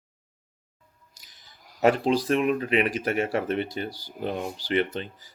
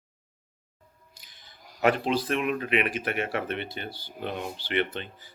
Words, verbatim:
ਅੱਜ ਪੁਲਿਸ ਦੇ ਵੱਲੋਂ ਡਿਟੇਨ ਕੀਤਾ ਗਿਆ ਘਰ ਦੇ ਵਿੱਚ ਸਵੇਰ ਤੋਂ ਹੀ